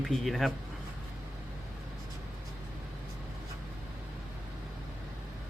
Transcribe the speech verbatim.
พีนะครับ